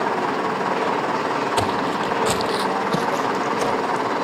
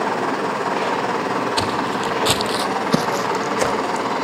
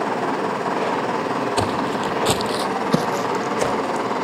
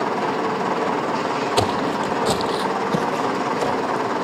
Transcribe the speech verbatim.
(no speech)